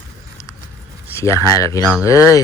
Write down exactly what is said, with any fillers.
เสียหายแล้วพี่น้องเอ้ย